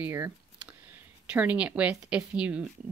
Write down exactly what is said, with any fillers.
you're turning it with. If you